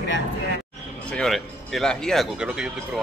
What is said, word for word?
Gracias. Señores, el ajiaco, que es lo que yo estoy probando.